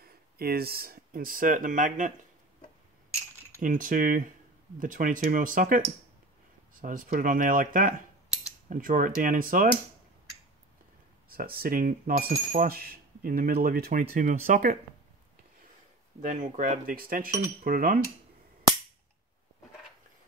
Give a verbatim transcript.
is insert the magnet into the twenty-two mil socket. So I just put it on there like that and draw it down inside. So it's sitting nice and flush in the middle of your twenty-two mil socket. Then we'll grab the extension, put it on.